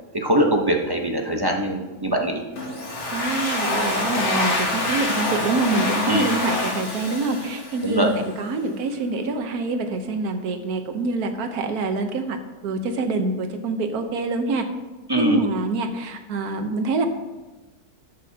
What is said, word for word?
cái khối lượng công việc thay vì là thời gian như như bạn nghĩ. À, là làm việc trong khối lượng công việc đúng không? Mình có linh hoạt về thời gian, đúng hông? Hèn chi là bạn có những cái suy nghĩ rất là hay á về thời gian làm việc nè, cũng như là có thể là lên kế hoạch vừa cho gia đình, vừa cho công việc ô kê luôn ha. Nhưng Ừm. mà nha, ờ, mình thấy là